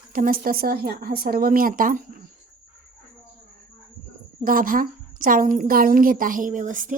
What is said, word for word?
तर मस्त असं हा सर्व मी आता गाभा चाळून गाळून घेत आहे व्यवस्थित.